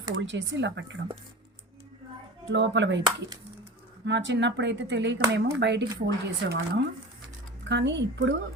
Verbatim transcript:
Fold చేసి ఇలా పెట్టడం లోపల వైపుకి. మా చిన్నప్పుడైతే తెలియక మేము బయటికి ఫోల్డ్ చేసేవాళ్ళం, కానీ ఇప్పుడు